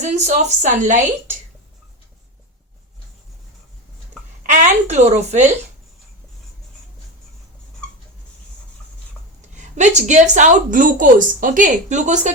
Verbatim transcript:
presence of sunlight and chlorophyll, which gives out glucose. Okay, glucose का